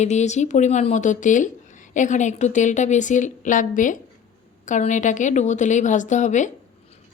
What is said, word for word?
দিয়েছি পরিমাণ মতো তেল। এখানে একটু তেলটা বেশি লাগবে কারণ এটাকে ডুবো তেলেই ভাজতে হবে।